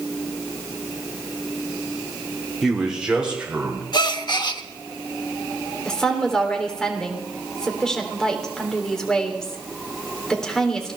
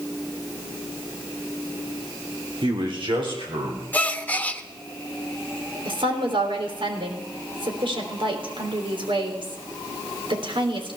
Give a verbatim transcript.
He was just her. The sun was already sending sufficient light under these waves. The tiniest